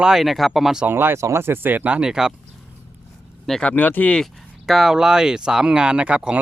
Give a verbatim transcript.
ไร่นะครับประมาณสองไร่สองไร่เศษๆนะนี่ครับนี่ครับเนื้อที่เก้าไร่สามงานนะครับของ